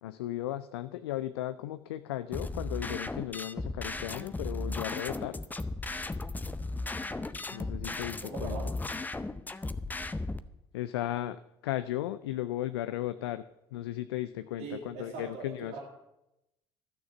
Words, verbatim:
Ha subido bastante y ahorita como que cayó cuando dijeron que no le iban a sacar este año, pero volvió a rebotar. No sé si te dijo por abajo. Esa cayó y luego volvió a rebotar. No sé si te diste cuenta Sí, cuando dijeron exacto. que no iba a...